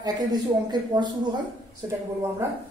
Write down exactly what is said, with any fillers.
একের বেশি অঙ্কের পর শুরু হয় সেটাকে বলবো আমরা